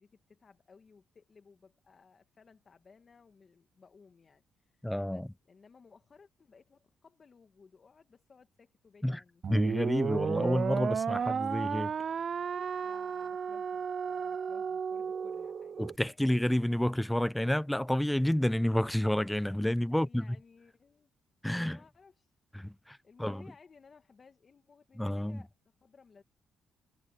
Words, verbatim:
والدتي بتتعب أوي وبتقلب وبابقى فعلًا تعبانة وم باقوم يعني. بس، آه. إنما مؤخرًا بقيت باتقبّل وجوده، اقعد بس اقعد ساكت وبعيد عني. دي غريبة والله، أول مرّة باسمع حد زي هيك. لا أنا باكرههم، أنا باكرههم كره كره حقيقي. وبتحكي لي غريب إني باكلش ورق عنب، لأ طبيعي جدًا إني باكلش ورق عنب لإني باكله. يعني ما أعرفش. طب الملوخية عادي إن أنا ما باحبهاش، إيه المغري دي آه. حاجة خضرا مل